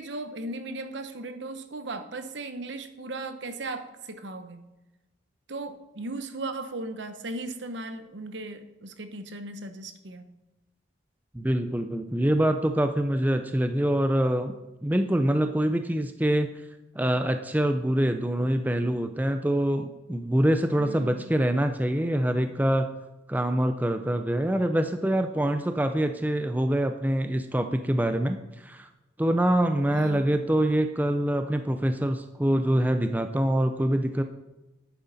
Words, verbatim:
जो हिंदी मीडियम का स्टूडेंट हो उसको वापस से इंग्लिश पूरा कैसे आप सिखाओगे? तो यूज हुआ फोन का सही इस्तेमाल उनके उसके टीचर ने सजेस्ट किया। बिल्कुल बिल्कुल, ये बात तो काफी मुझे अच्छी लगी। और अ, बिल्कुल मतलब कोई भी चीज के अ, अच्छे और बुरे दोनों ही पहलू होते हैं, तो बुरे से थोड़ा सा बच के रहना चाहिए, ये हर एक का काम और कर्तव्य है यार। वैसे तो यार पॉइंट्स तो काफी अच्छे हो गए अपने इस टॉपिक के बारे में। तो ना मैं हाँ लगे तो ये कल अपने प्रोफेसर्स को जो है दिखाता हूँ, और कोई भी दिक्कत